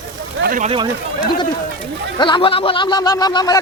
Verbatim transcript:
माधुरी माधुरी माधुरी लांब लांब लांब लांब लांब लांब लांब